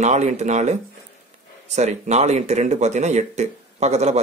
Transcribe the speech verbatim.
நாலு இன்ட்டு நாலு சாரி நாலு இன்ட்டு ரெண்டு பார்த்தீங்கன்னா எட்டு பக்கத்தில்